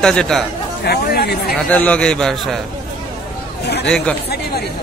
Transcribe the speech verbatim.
যেটা ঘাটের লগে এই বাসা